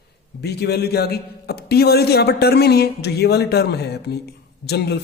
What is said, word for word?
b की value क्या आ गई। अब t वाली तो यहाँ पर टर्म ही नहीं है, जो ये वाली टर्म है अपनी जनरल